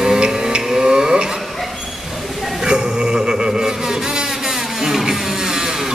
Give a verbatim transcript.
(no speech)